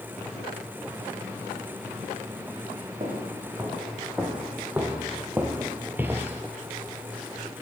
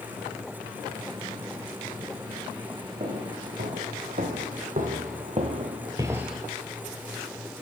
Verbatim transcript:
(no speech)